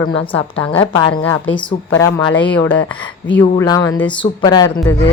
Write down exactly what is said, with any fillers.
சாப்பிட்டாங்க. பாருங்கள் அப்படியே சூப்பராக மலையோட வியூலாம் வந்து சூப்பராக இருந்தது.